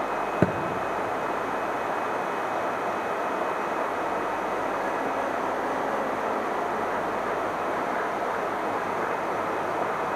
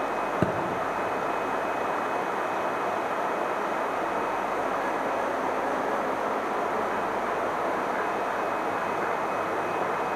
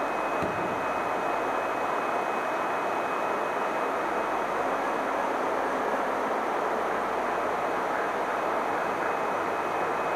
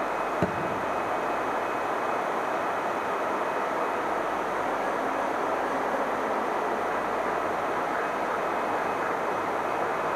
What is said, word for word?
(no speech)